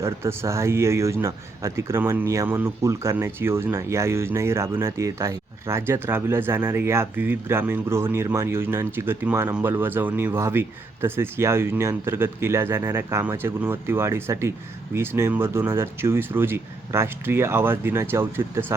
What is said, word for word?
अर्थसहाय्य योजना, अतिक्रमण नियमानुकूल करण्याची योजना या योजनाही राबवण्यात येत आहे. राज्यात राबविल्या जाणाऱ्या या विविध ग्रामीण गृहनिर्माण योजनांची गतिमान अंमलबजावणी व्हावी तसेच या योजनेअंतर्गत केल्या जाणाऱ्या कामाच्या गुणवत्तेवाढीसाठी वीस नोव्हेंबर दोन हजार चोवीस रोजी राष्ट्रीय आवास दिनाचे औचित्य